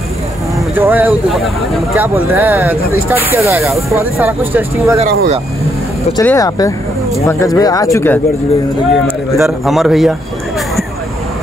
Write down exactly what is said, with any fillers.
जो है क्या बोलते हैं स्टार्ट किया जाएगा, उसके बाद ही सारा कुछ टेस्टिंग वगैरह होगा। तो चलिए यहाँ पे पंकज भैया आ चुके हैं, इधर अमर भैया